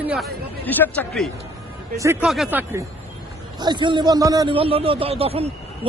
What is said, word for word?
কিসের চাকরি? শিক্ষকের চাকরি। হাইস্কুল নিবন্ধনে নিবন্ধন দশম